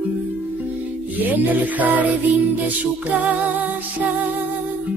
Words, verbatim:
y en el jardín de su casa